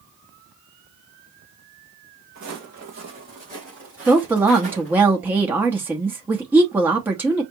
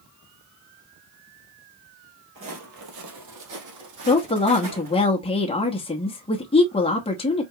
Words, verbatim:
Both belong to well-paid artisans with equal opportunity.